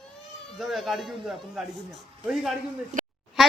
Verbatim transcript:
जाऊया गाडी घेऊन जाऊया आपण गाडी घेऊन या ही गाडी घेऊन जायची.